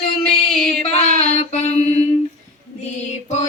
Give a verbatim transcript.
मे पापं दीपो